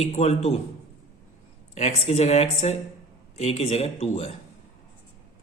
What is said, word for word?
Equal to x की जगह x है, ए की जगह टू है।